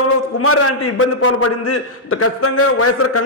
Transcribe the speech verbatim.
కుమార్ లాంటి ఇబ్బంది పాల్పడింది. ఖచ్చితంగా వైఎస్ఆర్